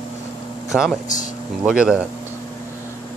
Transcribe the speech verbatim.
comics. Look at that.